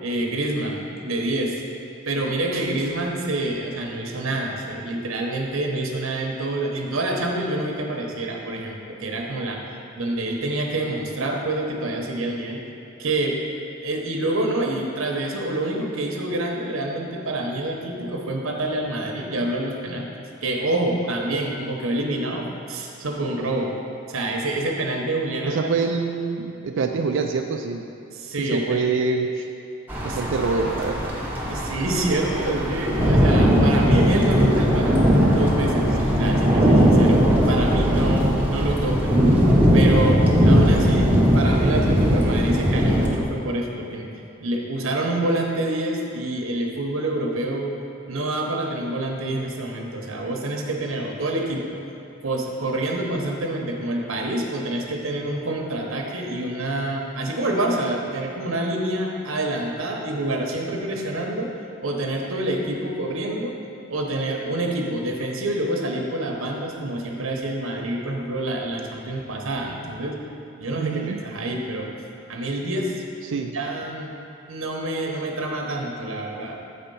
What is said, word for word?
Eh, Griezmann, de diez. Pero mira que Griezmann se, o sea, no hizo nada, se- literalmente no hizo nada en todo, en toda la Champions, yo no vi que apareciera, por ejemplo, que era como la, donde él tenía que demostrar, pues, que todavía seguía al nivel, que, eh, y luego no, y tras de eso, lo único que hizo grande realmente para mí el equipo fue empatarle al Madrid y hablo de los penaltis, que, ojo, también, como quedó eliminado, eso fue un robo, o sea, ese, ese penal de Julián, Esa fue el, el penalti de Julián, ¿cierto? Sí. sí, Eso el penal. fue bastante robo, la verdad. Sí, cierto, sí. O sea, para mí él no nunca faltó dos veces. O sea, si te soy sincero, para mí no, no lo toca. Pero aún así, para mí la Atlético de Madrid se cayó mucho fue por eso, porque le usaron un volante diez y el fútbol europeo no da para tener un volante diez en este momento. O sea, vos tenés que tener todo el equipo pues, corriendo constantemente como el París, o tenés que tener un contraataque y una. Así como el Barça, tener como una línea adelantada y jugar siempre presionando, o tener todo el equipo corriendo, o tener un equipo defensivo y luego salir por las bandas, como siempre hacía el Madrid, por ejemplo, la, la Champions pasada. Entonces, yo no sé qué pensás ahí, pero a mí el diez Sí. ya no me, no me trama tanto, la verdad.